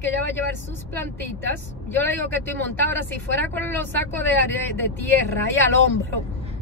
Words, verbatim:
que ella va a llevar sus plantitas. Yo le digo que estoy montada. Ahora, si fuera con los sacos de, de tierra ahí al hombro,